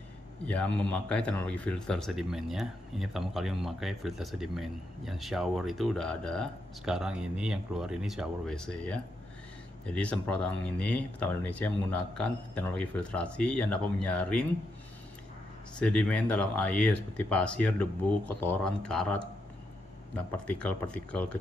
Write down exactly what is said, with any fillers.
yang memakai teknologi filter sedimen ya. Ini pertama kali memakai filter sedimen. Yang shower itu udah ada. Sekarang ini yang keluar ini shower W C ya. Jadi semprotan ini pertama Indonesia menggunakan teknologi filtrasi yang dapat menyaring sedimen dalam air seperti pasir, debu, kotoran, karat, dan partikel-partikel kecil.